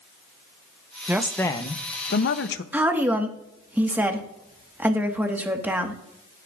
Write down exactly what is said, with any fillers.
Just then, the mother... Tr- How do you, um... he said, and the reporters wrote down.